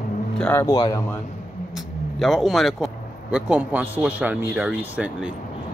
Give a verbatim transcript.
Car boy, man. You have a woman that come, we come on social media recently.